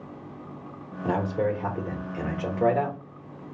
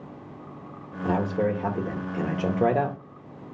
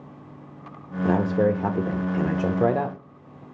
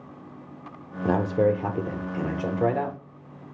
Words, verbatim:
And I was very happy then, and I jumped right out.